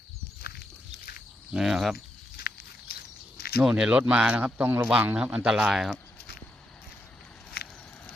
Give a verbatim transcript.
นี่นะครับนู่นเห็นรถมานะครับต้องระวังนะครับอันตรายครับ